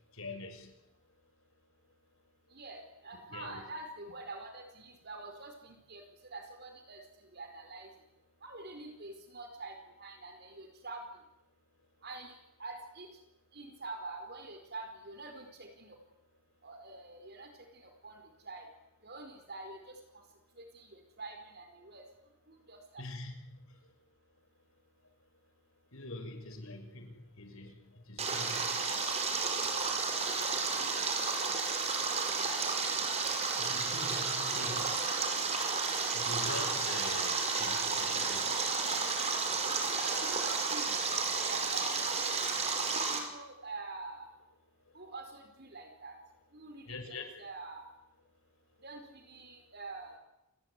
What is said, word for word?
Jealous. Yeah, uh-huh, Jealous. that's the word I wanted to use, but I was just being careful so that somebody else to be analyzing. How will you leave a small child behind and then you're traveling? And you, at each interval when you're traveling, you're not even checking up, uh, uh, you're not checking upon the child. Your own is that you're just concentrating, you're driving and the rest. Who who does that? You know, it is like it is it is it is true that it is it is just uh, it is uh, Who, uh, who also do like that? Who really just just just uh, don't really uh,